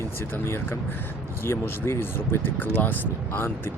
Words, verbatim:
таніркам є можливість зробити класну анти